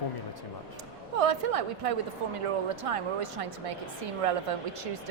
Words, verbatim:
formula too much? Well, I feel like we play with the formula all the time. We're always trying to make it seem relevant. We choose